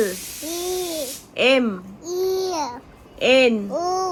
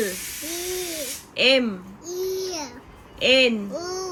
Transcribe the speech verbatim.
M N